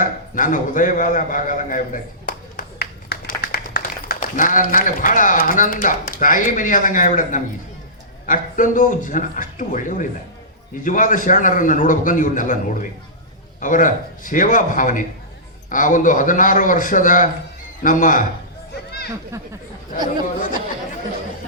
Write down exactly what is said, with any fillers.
ನಾನು ಹೃದಯವಾದ ಭಾಗದಂಗೆ ಆಗ್ಬಿಟ್ಟೈತಿ. ನಾನು ನನಗೆ ಭಾಳ ಆನಂದ, ತಾಯಿ ಮನೆಯಾದಂಗೆ ಆಗ್ಬಿಡತ್ತೆ ನಮಗೆ. ಅಷ್ಟೊಂದು ಜನ ಅಷ್ಟು ಒಳ್ಳೆಯವರಿಲ್ಲ. ನಿಜವಾದ ಶರಣರನ್ನು ನೋಡ್ಬೇಕಂದ್ರೆ ಇವ್ರನ್ನೆಲ್ಲ ನೋಡ್ಬೇಕು. ಅವರ ಸೇವಾ ಭಾವನೆ, ಆ ಒಂದು ಹದಿನಾರು ವರ್ಷದ ನಮ್ಮ